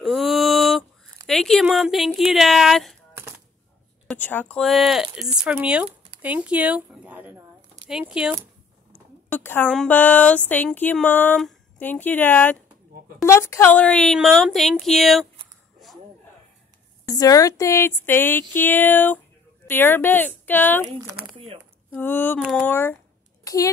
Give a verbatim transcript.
Ooh. Thank you, Mom. Thank you, Dad. Chocolate. Is this from you? Thank you. From Dad and I. Thank you. Combos. Thank you, Mom. Thank you, Dad. Love coloring, Mom. Thank you. Dessert dates. Thank you. Beer bit go. Ooh, more.